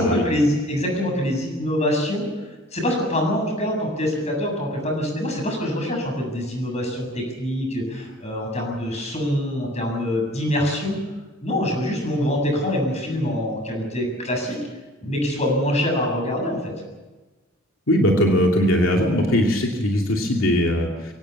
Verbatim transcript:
que les exactement, que les innovations c'est pas ce que enfin moi en tout cas en tant que téléspectateur, en tant que fan de cinéma, c'est pas ce que je recherche en fait, des innovations techniques, heu, en termes de son, en termes, heu, d'immersion. Non, je veux juste mon grand écran et mon film en qualité classique, mais qui soit moins cher à regarder en fait. Oui, bah, comme, heu, comme il y avait avant. Après, je sais qu'il existe aussi des, heu